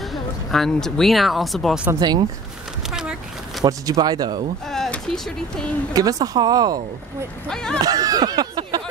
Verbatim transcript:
And we now also bought something. Primark. What did you buy though? A uh, t-shirty thing. Give us a haul. Wait, I am.